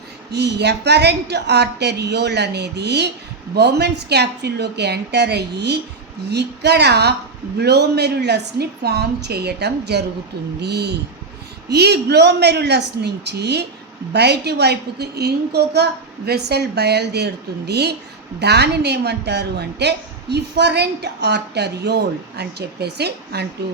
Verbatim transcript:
ఈ ఎఫరెంట్ ఆర్టెరియోల్ అనేది Bowman's క్యాప్సూల్లోకి enter అయ్యి ఇక్కడ గ్లోమెరులస్ని ఫామ్ చేయటం జరుగుతుంది. ఈ గ్లోమెరులస్ నుంచి బయటి వైపుకి ఇంకొక వెసల్ బయలుదేరుతుంది. దానిని ఏమంటారు అంటే ఇఫరెంట్ ఆర్టెరియోల్ అని చెప్పేసి అంటూ